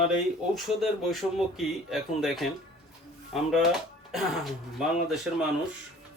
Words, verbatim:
আর এই ঔষধের বৈষম্য কি এখন দেখেন, আমরা বাংলাদেশের মানুষ